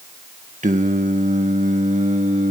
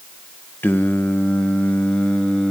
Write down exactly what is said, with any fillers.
Do